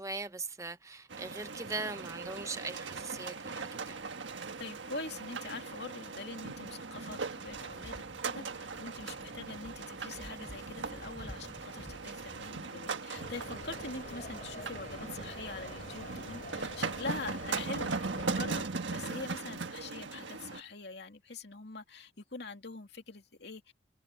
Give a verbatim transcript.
شوية بس آه، غير كده ما عندهمش أي خصوصيات. طيب كويس إن أنتِ عارفة برضه الدليل إن أنتِ مثقفة بطبيعة أولادِك وكده، وأنتِ مش محتاجة إن أنتِ تدرسي حاجة زي كده في الأول عشان خاطر تبدئي تعمليها. طيب فكرتِ إن أنتِ مثلًا تشوفي وجبات صحية على اليوتيوب تكون شكلها حلو ومفرّح، بس هي مثلًا محشية بحاجات صحية يعني، بحيث إن هُم يكون عندهم فكرة إيه